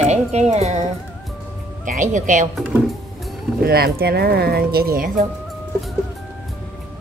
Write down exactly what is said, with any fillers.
để cái uh, cải vô keo làm cho nó dẻ dẻ xuống.